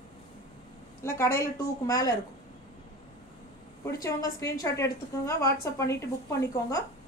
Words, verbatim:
இல்லை கடையில் டூக்கு மேலே இருக்கும். பிடிச்சவங்க ஸ்க்ரீன்ஷாட் எடுத்துக்கோங்க, வாட்ஸ்அப் பண்ணிவிட்டு புக் பண்ணிக்கோங்க.